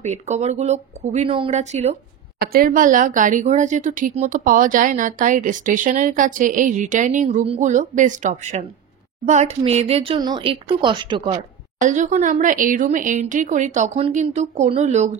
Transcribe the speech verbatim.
Bed কভারগুলো খুবই নোংরা ছিল। রাতের বেলা গাড়ি ঘোড়া যেহেতু ঠিক মতো পাওয়া যায় না, তাই স্টেশনের কাছে এই রিটার্নিং রুমগুলো বেস্ট অপশন, বাট মেয়েদের জন্য একটু কষ্টকর। কাল যখন আমরা এই রুমে এন্ট্রি করি তখন কিন্তু কোনো লোক